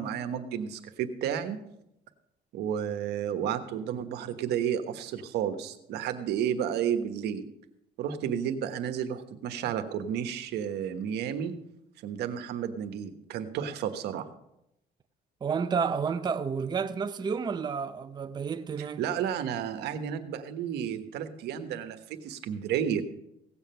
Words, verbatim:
معايا مج النسكافيه بتاعي و... وقعدت قدام البحر كده ايه افصل خالص لحد ايه بقى ايه بالليل. رحت بالليل بقى نازل، رحت اتمشى على كورنيش آه، ميامي في ميدان محمد نجيب، كان تحفة بصراحة. هو انت هو انت ورجعت في نفس اليوم ولا ب- بيت هناك؟ لا لا، انا قاعد هناك بقالي تلات ايام، ده انا لفيت اسكندرية.